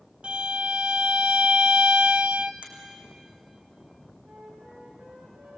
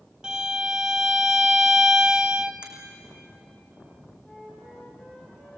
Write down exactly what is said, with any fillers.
(no speech)